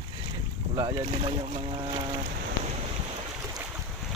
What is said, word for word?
Wala, yan yun na yung mga